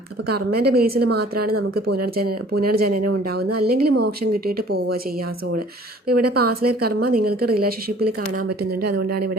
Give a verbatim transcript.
അപ്പോൾ കർമ്മേൻ്റെ ബേസിൽ മാത്രമാണ് നമുക്ക് പുനർജന പുനർജനനം ഉണ്ടാകുന്നത്, അല്ലെങ്കിൽ മോക്ഷം കിട്ടിയിട്ട് പോവുക ചെയ്യുക സോള്. അപ്പോൾ ഇവിടെ പാസ്റ്റ് ലൈഫ് കർമ്മ നിങ്ങൾക്ക് റിലേഷൻഷിപ്പിൽ കാണാൻ പറ്റുന്നുണ്ട്. അതുകൊണ്ടാണ് ഇവിടെ